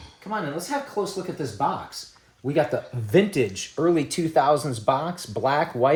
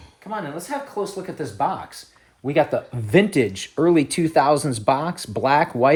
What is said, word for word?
Come on, and let's have a close look at this box. We got the vintage early two thousands box, black, white.